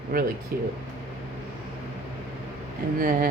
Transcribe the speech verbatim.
Really cute. And then